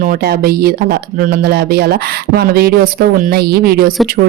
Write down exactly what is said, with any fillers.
నూట యాభై అలా రెండు వందల యాభై అలా మన వీడియోస్లో ఉన్నాయి. వీడియోస్ చూడండి.